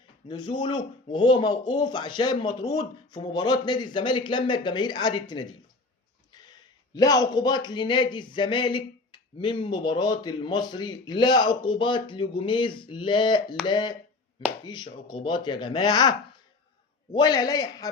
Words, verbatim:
نزوله وهو موقوف عشان مطرود في مباراة نادي الزمالك لما الجماهير قعدت تناديله. لا عقوبات لنادي الزمالك من مباراة المصري، لا عقوبات لجوميز، لا لا مفيش عقوبات يا جماعة ولا لائحة